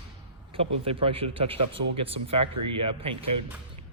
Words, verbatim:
A couple that they probably should have touched up, so we'll get some factory uh, paint coat